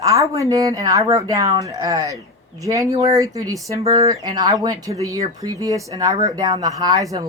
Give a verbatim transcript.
I went in and I wrote down uh, January through December, and I went to the year previous and I wrote down the highs and